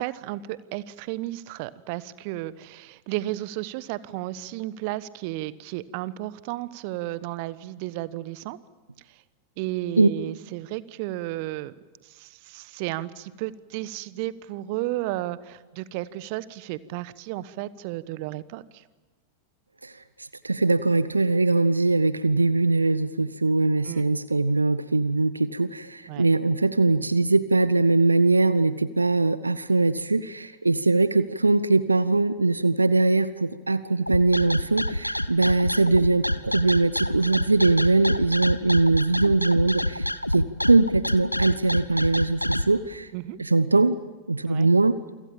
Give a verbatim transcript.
pas être un peu extrémiste parce que les réseaux sociaux, ça prend aussi une place qui est, qui est importante euh, dans la vie des adolescents. Et c'est vrai que c'est un petit peu décidé pour eux euh, de quelque chose qui fait partie en fait euh, de leur époque. Je suis tout à fait d'accord avec toi. J'ai grandi avec le début des réseaux sociaux, Mm. M S N, Skyblog, Facebook et tout. Ouais. Mais en fait, on n'utilisait pas de la même manière, on n'était pas euh, à fond là-dessus. Et c'est vrai que quand les parents ne sont pas derrière pour accompagner l'enfant, bah, ça devient problématique. Aujourd'hui, les jeunes, ils ont une vision du monde qui est complètement altérée par les réseaux sociaux. Mhm. J'entends, autour de Ouais. moi,